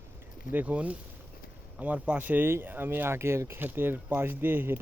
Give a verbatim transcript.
দেখুন আমার পাশেই আমি আগের ক্ষেতের পাশ দিয়ে হেঁটে